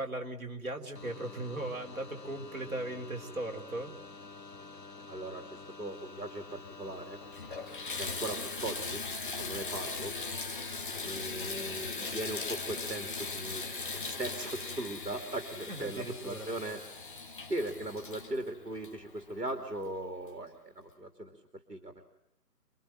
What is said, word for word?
parlarmi di un viaggio che è proprio andato completamente storto? Allora, c'è stato un viaggio in particolare, che ancora tutt'oggi, quando ne parlo, mi viene un po' quel senso di tristezza assoluta, anche perché la motivazione, sì, perché la motivazione per cui feci questo viaggio è una motivazione super figa,